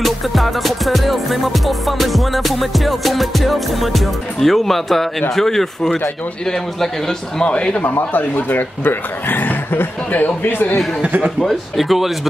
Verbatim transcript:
Loopt het aardig op zijn rails. Neem een pof van mijn zon en voel me chill, voel me chill, voel me chill. Yo Matta, enjoy ja. your food. Kijk jongens, iedereen moet lekker rustig normaal eten, maar Matta die moet weer burger. Oké, okay, op wie is de rekening straks boys? Ik wil wel iets betalen.